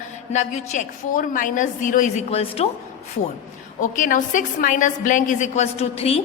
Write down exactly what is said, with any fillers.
Now you check, four minus zero is equals to four. Okay, now six minus blank is equals to three.